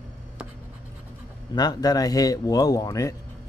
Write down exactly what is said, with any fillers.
Not that I hit whoa on it.